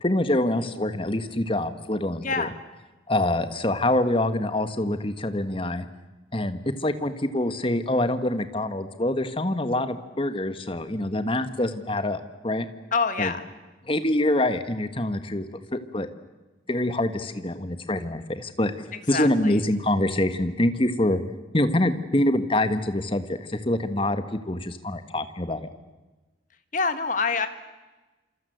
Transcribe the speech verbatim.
pretty much everyone else is working at least two jobs, let alone three. Yeah. Uh, so how are we all going to also look at each other in the eye? And it's like when people say, "Oh, I don't go to McDonald's." Well, they're selling a lot of burgers, so you know the math doesn't add up, right? Oh Like yeah. maybe you're right and you're telling the truth, but for, but very hard to see that when it's right in our face. But this is an Exactly. amazing conversation. Thank you for you know kind of being able to dive into the subject 'cause I feel like a lot of people just aren't talking about it. Yeah, no, I